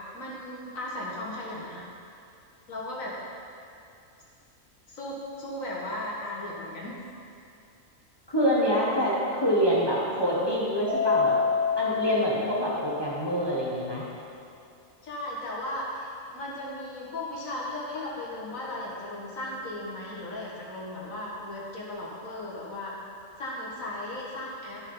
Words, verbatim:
มันอาศัยความขยันนะเราก็แบบสู้สู้แบบว่าตาเหลือกเหมือนกันคืออันเนี้ยแค่คือเรียนแบบโคดดิ้งด้วยใช่ป่ะแบบอันเรียนเหมือนพวกแบบโปรแกรมเมอร์อะไรอย่างเงี้ยนะใช่แต่ว่ามันจะมีพวกวิชาเลือกให้เราไปลงว่าเราอยากจะลงสร้างเกมไหมหรือเราอยากจะลงแบบว่าเว็บเดเวลลอปเปอร์หรือว่าสร้างเว็บไซต์สร้างแอป